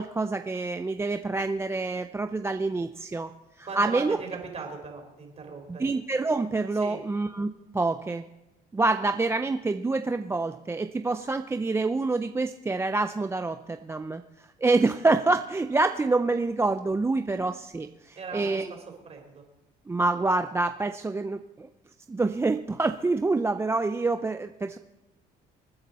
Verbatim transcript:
qualcosa che mi deve prendere proprio dall'inizio. A Quante volte ti meno è che capitato però di Di interrompere? interromperlo? Sì. Mhmm, poche. Guarda, veramente due, tre volte e ti posso anche dire uno di questi era Erasmo da Rotterdam ed gli altri non me li ricordo, lui però sì. Era sta E soffrendo. Ma guarda, penso che n non gliene importi nulla, però io pe pers